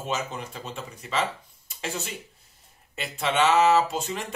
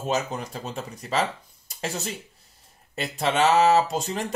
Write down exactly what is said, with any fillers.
jugar con esta cuenta principal. Eso sí, estará posiblemente